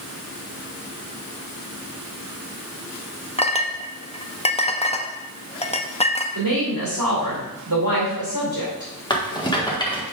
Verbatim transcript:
The maiden a sovereign, the wife a subject.